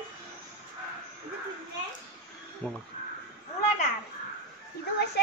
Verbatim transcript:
മൂന്നാം ഇത് പക്ഷേ